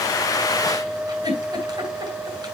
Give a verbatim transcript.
(no speech)